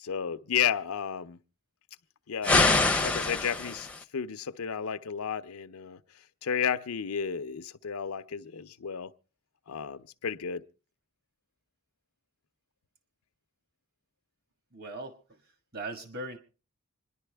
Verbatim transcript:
So yeah, um, yeah, like I said, Japanese food is something I like a lot, and uh, teriyaki is, is something I like as, as well. Um, it's pretty good. Well, that's very